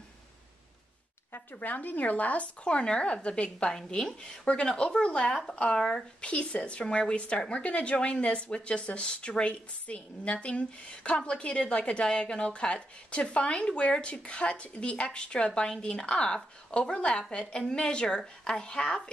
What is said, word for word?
After rounding your last corner of the big binding, we're going to overlap our pieces from where we start. We're going to join this with just a straight seam, nothing complicated like a diagonal cut. To find where to cut the extra binding off, overlap it and measure a half